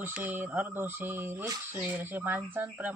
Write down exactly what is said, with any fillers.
शेर, अर्धो शेर, एक शेर असे माणसांप्रमाणे